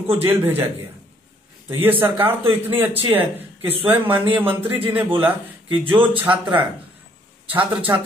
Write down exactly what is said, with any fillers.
उनको जेल भेजा गया। तो ये सरकार तो इतनी अच्छी है कि स्वयं माननीय मंत्री जी ने बोला कि जो छात्रा छात्र छात्र